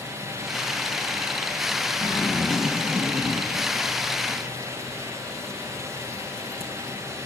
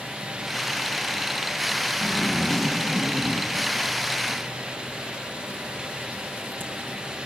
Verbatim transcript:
(no speech)